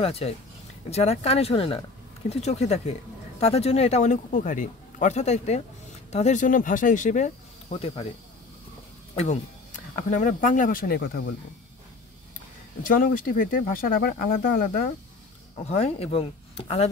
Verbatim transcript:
আছে যারা কানে শোনে না কিন্তু চোখে দেখে, তাদের জন্য এটা অনেক উপকারী, অর্থাৎ একটা তাদের জন্য ভাষা হিসেবে হতে পারে। এবং এখন আমরা বাংলা ভাষা নিয়ে কথা বলবো। জনগোষ্ঠী ভেদে ভাষার আবার আলাদা আলাদা হয় এবং আলাদা